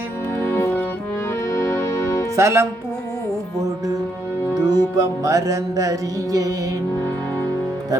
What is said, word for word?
சலம் பூவோடு தூபம் மறந்தறியேன்